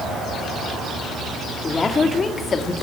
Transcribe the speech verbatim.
Laboratory, something